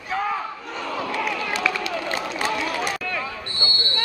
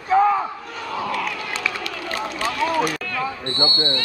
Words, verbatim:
Ich glaube, der